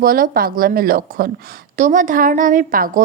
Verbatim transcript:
বলো পাগলামের লক্ষণ। তোমার ধারণা আমি পাগল?